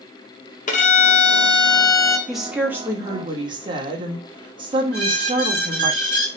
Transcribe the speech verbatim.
He scarcely heard what he said, and suddenly startled him by